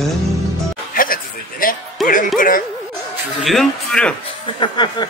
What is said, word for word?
はい、じゃあ続いてね、プルンプルンプルンプルン